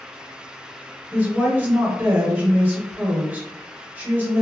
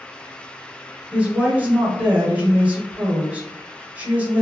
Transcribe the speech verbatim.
His wife is not dead, as you may suppose; she is living.